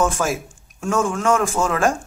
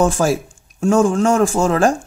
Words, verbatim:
four five இன்னொரு இன்னொரு ஃபோரோட